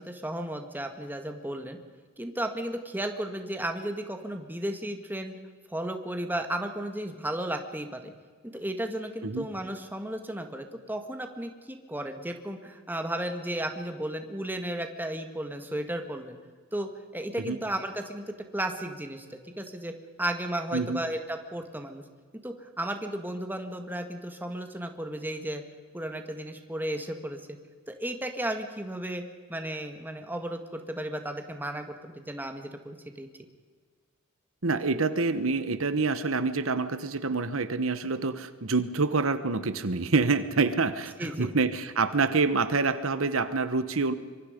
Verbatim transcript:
সাথে সহমত যে আপনি যা, যা বললেন। কিন্তু আপনি কিন্তু খেয়াল করবেন যে আমি যদি কখনো বিদেশি ট্রেন্ড ফলো করি বা আমার কোনো জিনিস ভালো লাগতেই পারে। কিন্তু এটার জন্য হু, কিন্তু হু। মানুষ সমালোচনা করে। তো তখন আপনি কি করেন? যেরকম আ ভাবেন যে আপনি যে বললেন উলেনের একটা ই পড়লেন, সোয়েটার পড়লেন। তো এ এটা হু, হু। কিন্তু আমার কাছে কিন্তু একটা ক্লাসিক জিনিসটা। ঠিক আছে? যে আগে মা হু, হু। হয়তোবা এটা পড়তো মানুষ। কিন্তু আমার কিন্তু বন্ধু-বান্ধবরা কিন্তু সমালোচনা করবে যে এই যে পুরানো একটা জিনিস পরে এসে পড়েছে। তো এইটাকে আমি কিভাবে মানে, মানে অবরোধ করতে পারি বা তাদেরকে মানা করতে পারি যে, "না, আমি যেটা করেছি এটাই ঠিক।" না, এটাতে নি এটা নিয়ে আসলে আমি যেটা আমার কাছে যেটা মনে হয় এটা নিয়ে আসলে তো যুদ্ধ করার কোনো কিছু নেই। হ্যাঁ, তাই না? জি, জি। মানে আপনাকে মাথায় রাখতে হবে যে আপনার রুচি